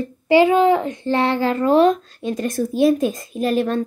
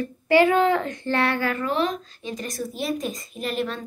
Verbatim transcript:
El perro la agarró entre sus dientes y la levantó.